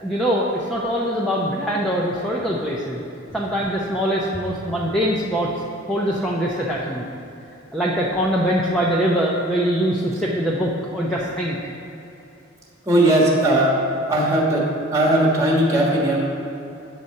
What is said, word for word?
You know, it's not always about grand or historical places. Sometimes the smallest, most mundane spots hold the strongest attachment. Like that corner bench by the river where you used to sit with a book or just think. Oh yes, uh, I have the I have a tiny cafe here.